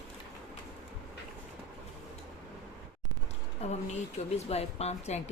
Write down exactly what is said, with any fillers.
अब हमने ये चौबीस बाई पाँच सेंटीमीटर